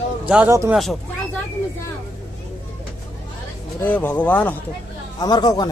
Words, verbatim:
যাও যাও তুমি আসো। ওরে ভগবান, হতো আমার কখন